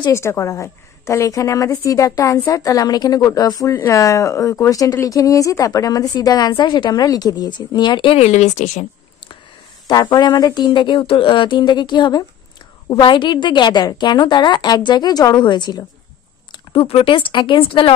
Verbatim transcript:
চেষ্টা করা হয়। তাহলে এখানে আমাদের সি দাগটা আনসার, তাহলে আমরা এখানে ফুল কোয়েশ্চেনটা লিখে নিয়েছি, তারপরে আমাদের সি দাগ আনসার সেটা আমরা লিখে দিয়েছি, নিয়ার এ রেলওয়ে স্টেশন। তারপরে আমাদের তিন দাগে উত্তর তিন দাগে কি হবে, হোয়াই ডিড দে গ্যাদার, কেন তারা এক জায়গায় জড়ো হয়েছিল, টু প্রোটেস্ট অ্যাগেনস্ট দ্য